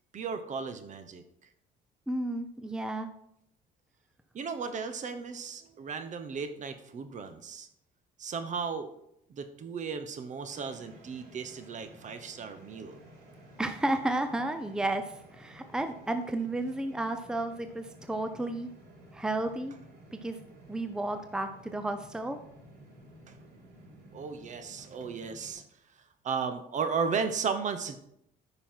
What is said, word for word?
Pure college magic. Mm, yeah. You know what else I miss? Random late night food runs. Somehow the two a m samosas and tea tasted like five star meal. Yes. And, and convincing ourselves it was totally healthy because we walked back to the hostel. Oh yes, oh yes. Um, or or when someone su-